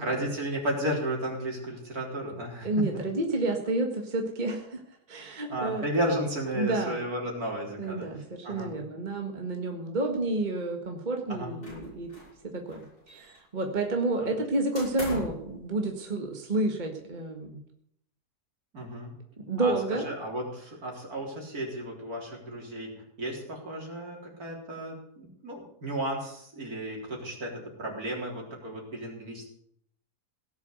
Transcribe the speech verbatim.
Родители не поддерживают английскую литературу, да? Нет, родители остаются все-таки А, приверженцами да, своего родного языка, да? да, совершенно Ага. верно. Нам на нем удобнее, комфортнее Ага. и, и все такое. Вот, поэтому этот язык он все равно будет су- слышать эм, Мгм. А долго. скажи, а вот а, с- а у соседей, вот у ваших друзей, есть похожая какая-то, ну, нюанс, или кто-то считает это проблемой, вот такой вот билингвист?